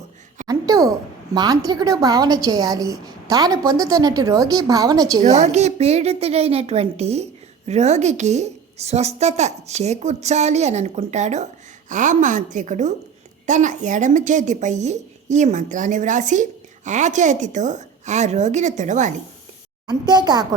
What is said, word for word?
అంటూ మాంత్రికుడు భావన చేయాలి. తాను పొందుతున్నట్టు రోగి భావన చేయాలి. రోగి పీడితుడైనటువంటి రోగికి స్వస్థత చేకూర్చాలి అని అనుకుంటాడో ఆ మాంత్రికుడు తన ఎడమ చేతిపై ఈ మంత్రాన్ని వ్రాసి ఆ చేతితో ఆ రోగిని తొడవాలి. అంతేకాకుండా